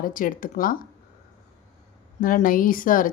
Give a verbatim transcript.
அரைச்சி எடுத்துக்கலாம். நல்லா நைஸாக அரைச்சி